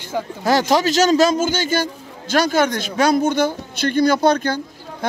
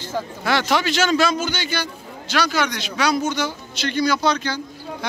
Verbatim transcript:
He tabii canım, ben buradayken Can kardeş, ben burada çekim yaparken